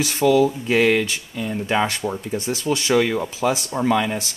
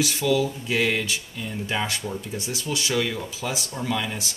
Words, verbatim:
useful gauge in the dashboard because this will show you a plus or minus